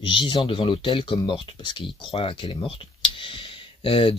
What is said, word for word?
gisant devant l'autel comme morte, parce qu'il croit qu'elle est morte. Euh,